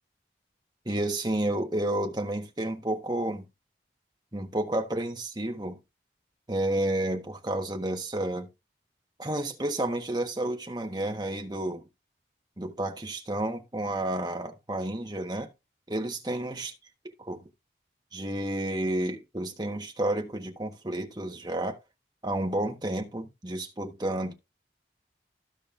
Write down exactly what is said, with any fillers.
E assim, eu, eu também fiquei um pouco, um pouco apreensivo, é, por causa dessa, especialmente dessa última guerra aí do, do Paquistão com a, com a Índia, né? Eles têm um histórico de, eles têm um histórico de conflitos já há um bom tempo, disputando.